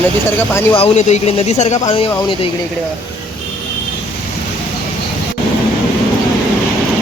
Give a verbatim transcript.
नदीसारखा पाणी वाहून येतो इकडे, नदीसारखा पाणी वाहून येतो इकडे इकडे बघा.